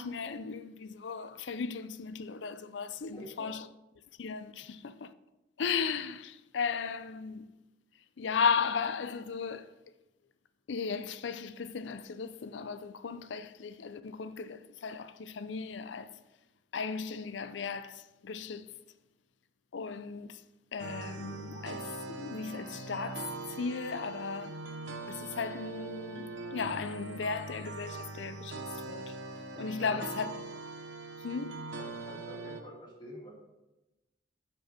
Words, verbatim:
mehr in irgendwie so Verhütungsmittel oder sowas in die Forschung investieren. ähm, ja, aber also so, jetzt spreche ich ein bisschen als Juristin, aber so grundrechtlich, also im Grundgesetz ist halt auch die Familie als eigenständiger Wert geschützt und ähm, als, nicht als Staatsziel, aber es ist halt ein, ja, ein Wert der Gesellschaft, der geschützt wird. Und ich glaube, es hat... Hm?